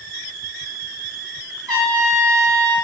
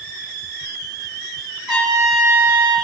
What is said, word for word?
(no speech)